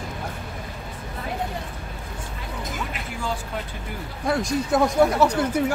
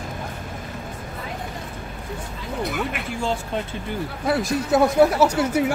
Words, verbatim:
Oh, what did you ask her to do? No, she asked, asked her to do nothing.